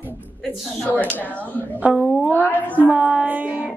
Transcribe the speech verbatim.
It's short now. Oh my